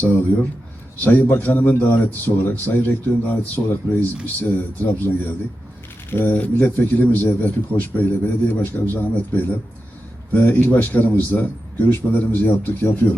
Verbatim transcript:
sağlıyor. Sayın Bakanımın davetlisi olarak, Sayın Rektörün davetlisi olarak buraya işte, Trabzon'a geldik. Ve milletvekilimize Vehbi Koç Bey'le, belediye başkanımız Ahmet Bey'le ve il başkanımızla görüşmelerimizi yaptık, yapıyoruz.